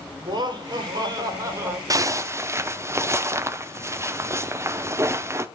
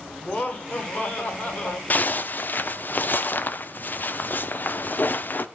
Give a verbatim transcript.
(no speech)